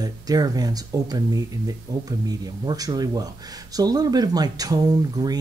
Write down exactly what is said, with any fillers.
Derivan's open, me in the open medium works really well. So a little bit of my toned green